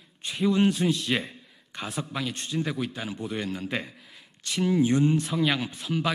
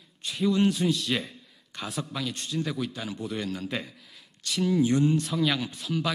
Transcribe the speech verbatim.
최은순 씨의 가석방이 추진되고 있다는 보도였는데 친윤 성향 선박